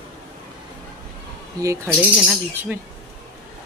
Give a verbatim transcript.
ये खड़े हैं ना बीच में,